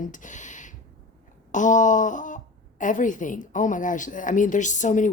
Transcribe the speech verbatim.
and all everything. Oh my gosh. I mean, there's so many